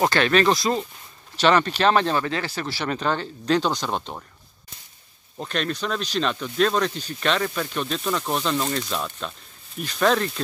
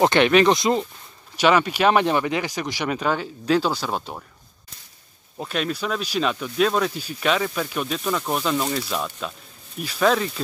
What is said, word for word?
Ok, vengo su, ci arrampichiamo, andiamo a vedere se riusciamo a entrare dentro l'osservatorio. Ok, mi sono avvicinato, devo rettificare perché ho detto una cosa non esatta. I ferri che